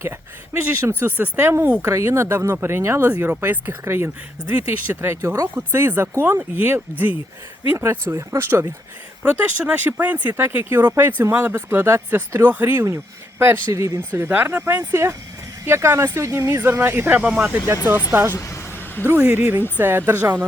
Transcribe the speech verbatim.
таке. Між іншим, цю систему Україна давно перейняла з європейських країн. З дві тисячі третього року цей закон є в дії. Він працює. Про що він? Про те, що наші пенсії, так як європейці, мали би складатися з трьох рівнів. Перший рівень – солідарна пенсія, яка на сьогодні мізерна і треба мати для цього стажу. Другий рівень – це державна